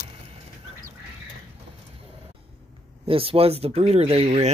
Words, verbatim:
This was the brooder they were in.